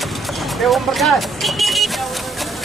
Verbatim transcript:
Om Prakash.